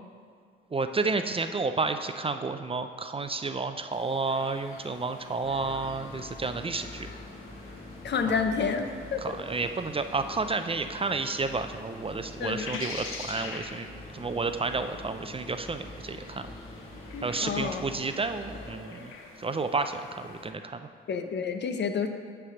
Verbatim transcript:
我这电视之前跟我爸一起看过什么康熙王朝啊、雍正王朝啊，类似这样的历史剧。抗战片。抗也不能叫啊，抗战片也看了一些吧，什么我的我的兄弟我的团，我的兄弟什么我的团长我的团，我的兄弟叫顺溜，这些也看了，还有士兵突击，但嗯，主要是我爸喜欢看，我就跟着看了。对对，这些都